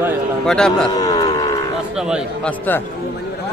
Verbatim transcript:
কয়টা আপনার? পাঁচটা ভাই। পাঁচটা।